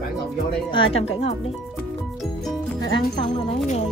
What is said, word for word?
Cải ngọt vô đây. Ờ, trồng cải ngọt đi. Rồi ăn xong rồi lấy về.